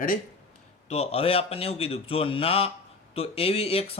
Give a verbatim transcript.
Ready? તો હવે આપણને એવું કીધું જો ના તો એવી એક